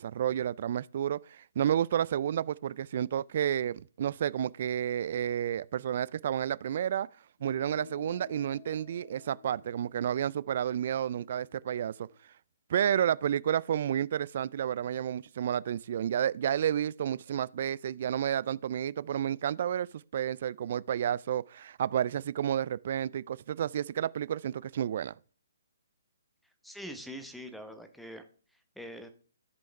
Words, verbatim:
desarrollo, la trama es duro. No me gustó la segunda, pues porque siento que, no sé, como que eh, personajes que estaban en la primera murieron en la segunda y no entendí esa parte, como que no habían superado el miedo nunca de este payaso. Pero la película fue muy interesante y la verdad me llamó muchísimo la atención. Ya, de- ya la he visto muchísimas veces, ya no me da tanto miedo, pero me encanta ver el suspense, el cómo el payaso aparece así como de repente y cositas así. Así que la película siento que es muy buena. Sí, sí, sí, la verdad que... eh,